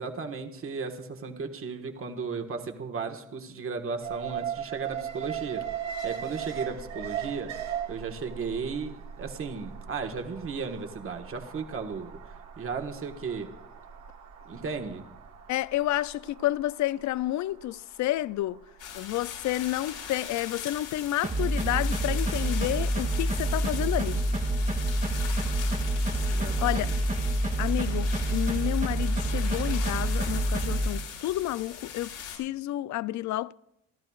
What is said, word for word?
Exatamente a sensação que eu tive quando eu passei por vários cursos de graduação antes de chegar na psicologia. É, quando eu cheguei na psicologia, eu já cheguei assim, ah, eu já vivi a universidade, já fui calouro, já não sei o quê, entende? É, eu acho que quando você entra muito cedo, você não tem, é, você não tem maturidade para entender o que, que você está fazendo ali. Olha, amigo, meu marido chegou em casa, meus cachorros estão tudo maluco, eu preciso abrir lá o